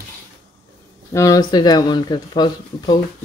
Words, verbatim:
No, let's do that one because the post, post